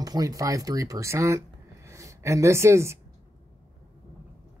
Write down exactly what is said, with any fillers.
point five three percent. And this is